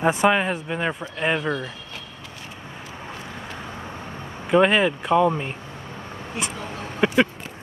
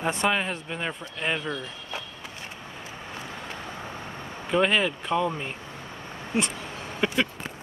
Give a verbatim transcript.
That sign has been there forever. Go ahead, call me.